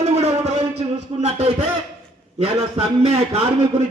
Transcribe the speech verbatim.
కూడా ఉదయించి చూసుకున్నట్టయితే ఇలా సమ్మె కార్మికులు